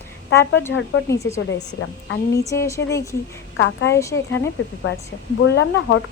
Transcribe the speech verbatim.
তারপর ঝটপট নিচে চলে এসেছিলাম, আর নিচে এসে দেখি কাকা এসে এখানে পেঁপে পাড়ছে। বললাম না হট